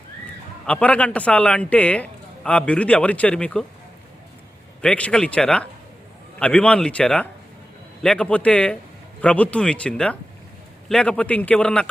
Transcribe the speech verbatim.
అపర ఘంటసాల అంటే ఆ బిరుదు ఎవరిచ్చారు మీకు? ప్రేక్షకులు ఇచ్చారా? అభిమానులు ఇచ్చారా? లేకపోతే ప్రభుత్వం ఇచ్చిందా? లేకపోతే ఇంకెవరన్నా